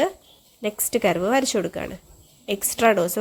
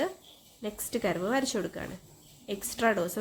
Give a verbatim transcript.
Next curve വരച്ചു കൊടുക്കുകയാണ്. Extra dose